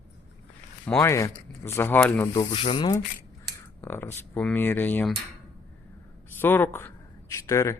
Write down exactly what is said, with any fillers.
Має загальну довжину, зараз поміряємо, сорок чотири